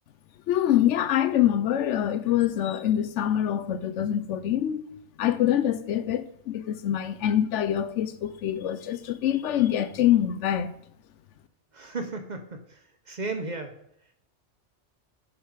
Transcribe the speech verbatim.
Hmm, yeah, I remember uh, it was uh, in the summer of uh, two thousand fourteen. I couldn't escape it because my entire Facebook feed was just people getting wet. Same here.